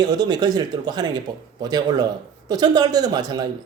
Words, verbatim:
어둠의 근시를 뚫고 하나님께 보좌에 올라 또 전도할 때도 마찬가지입니다.